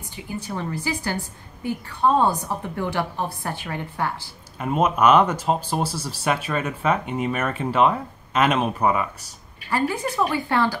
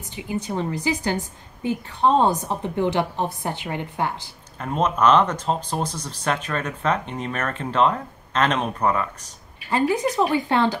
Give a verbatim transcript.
to insulin resistance because of the buildup of saturated fat. And what are the top sources of saturated fat in the American diet? Animal products. And this is what we found